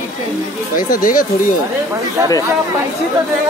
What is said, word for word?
पैसा देगा थोड़ी हो। अरे पैसे तो देगा।